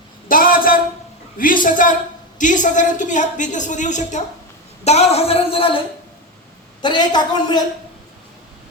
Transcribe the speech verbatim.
दहा हजार वीस हजार तीस हजार तुम्ही ह्या बिझनेसमध्ये येऊ शकता. दहा हजारांनी जर आले तर एक अकाउंट मिळेल.